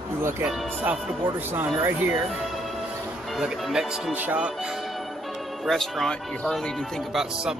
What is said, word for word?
You look at south of the border sign right here. Look at the Mexican shop, restaurant. You hardly even think about something